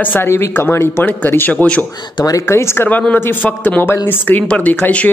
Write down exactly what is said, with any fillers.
સારી એવી કમાણી પણ કરી શકો છો। તમારે કંઈ જ કરવાનું નથી, ફક્ત મોબાઈલની સ્ક્રીન પર દેખાય છે